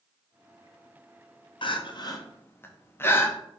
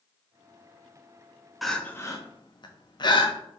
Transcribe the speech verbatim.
(no speech)